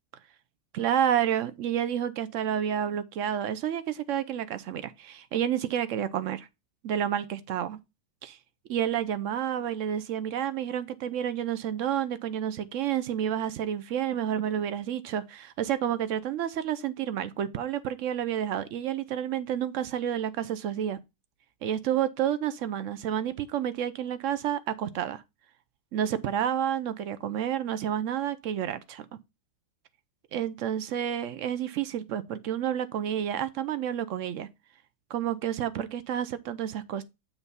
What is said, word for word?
Claro, y ella dijo que hasta lo había bloqueado. Esos días que se quedó aquí en la casa, mira, ella ni siquiera quería comer de lo mal que estaba. Y él la llamaba y le decía, mira, me dijeron que te vieron yo no sé en dónde, con yo no sé quién, si me ibas a hacer infiel, mejor me lo hubieras dicho. O sea, como que tratando de hacerla sentir mal, culpable porque ella lo había dejado. Y ella literalmente nunca salió de la casa esos días. Ella estuvo toda una semana, semana y pico metida aquí en la casa, acostada. No se paraba, no quería comer, no hacía más nada que llorar, chama. Entonces es difícil, pues, porque uno habla con ella, hasta mami habló con ella. Como que, o sea, ¿por qué estás aceptando esas cosas?